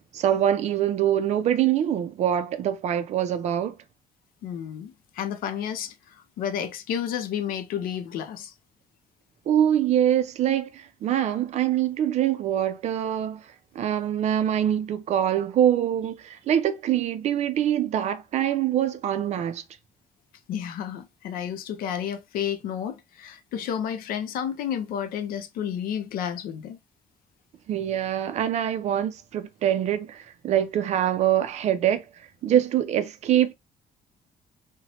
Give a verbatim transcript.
someone even though nobody knew what the fight was about. Hmm. And the funniest were the excuses we made to leave class. Oh, yes, like, ma'am, I need to drink water. Um, ma'am, I need to call home. Like, the creativity that time was unmatched. Yeah, and I used to carry a fake note to show my friends something important just to leave class with them. Yeah, and I once pretended like to have a headache just to escape